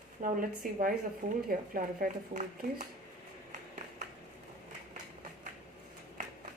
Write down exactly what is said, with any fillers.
Now let's see why is the fold here. Clarify the fold, please.